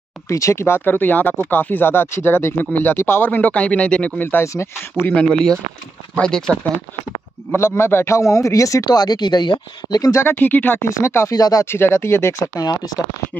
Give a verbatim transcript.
पीछे की बात करूँ तो यहाँ पे आपको काफ़ी ज़्यादा अच्छी जगह देखने को मिल जाती है। पावर विंडो कहीं भी नहीं देखने को मिलता है, इसमें पूरी मैनुअली है भाई, देख सकते हैं। मतलब मैं बैठा हुआ हूँ, ये सीट तो आगे की गई है लेकिन जगह ठीक ही ठाक थी, इसमें काफ़ी ज़्यादा अच्छी जगह थी। ये देख सकते हैं आप, इसका